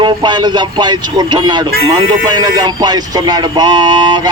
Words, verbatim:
రూపాయలు సంపాదించుకుంటున్నాడు, మందు పైన సంపాదిస్తున్నాడు బాగా.